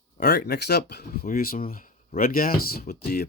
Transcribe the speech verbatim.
All right, next up, we'll use some red gas with the